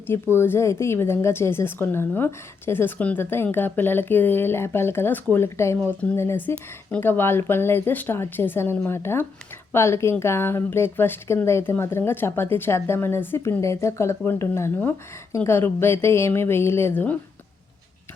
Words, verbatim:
ఈ పూజ అయితే ఈ విధంగా చేసేసుకున్నాను. చేసేసుకున్న తర్వాత ఇంకా పిల్లలకి లేపాలి కదా, స్కూల్కి టైం అవుతుంది అనేసి ఇంకా వాళ్ళ పనులు అయితే స్టార్ట్ చేశాను అనమాట. వాళ్ళకి ఇంకా బ్రేక్ఫాస్ట్ కింద అయితే మాత్రంగా చపాతీ చేద్దామనేసి పిండి అయితే కలుపుకుంటున్నాను. ఇంకా రుబ్బు అయితే ఏమీ వేయలేదు.